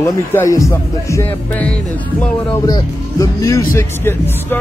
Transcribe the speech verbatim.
Let me tell you something, the champagne is flowing over there, the music's getting started.